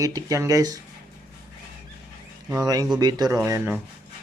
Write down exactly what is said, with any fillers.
Itik yan guys. Mga ka-incubator oh, ayan oh.